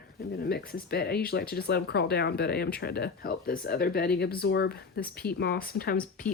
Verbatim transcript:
I'm gonna mix this bed. I usually like to just let them crawl down, but I am trying to help this other bedding absorb this peat moss. Sometimes peat